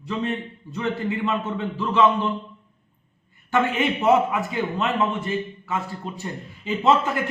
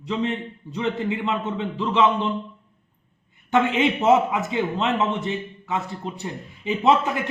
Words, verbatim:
জমির জুড়েতে নির্মাণ করবেন দুর্গাঙ্গন। তবে এই পথ আজকে হুমায়ুন বাবু যে কাজটি করছেন, এই পথটাকে